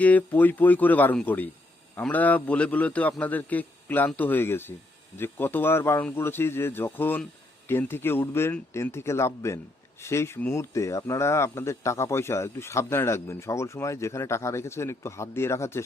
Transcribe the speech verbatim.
পই পই করে বারণ করি, আমরা বলে বলে তো আপনাদেরকে ক্লান্ত হয়ে গেছি, যে কতবার বারণ করেছি যে যখন ট্রেন থেকে উঠবেন, ট্রেন থেকে নামবেন, সেই মুহূর্তে আপনারা আপনাদের টাকা পয়সা একটু সাবধানে রাখবেন। সকল সময় যেখানে টাকা রেখেছেন একটু হাত দিয়ে রাখার চেষ্টা